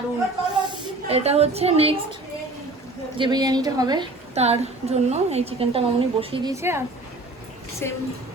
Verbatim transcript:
এটা হচ্ছে নেক্সট যে বিরিয়ানিটা হবে তার জন্য এই চিকেনটা মামুনি বসিয়ে দিয়েছে। আর সেম